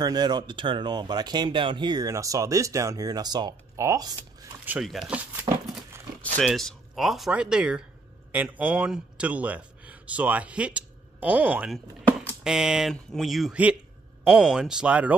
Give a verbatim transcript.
turn that on to turn it on. But I came down here and I saw this down here and I saw off. I'll show you guys. It says off right there and on to the left. So I hit on, and when you hit on, slide it over.